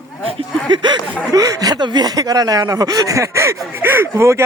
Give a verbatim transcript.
এত বিয়ে করা না কেন?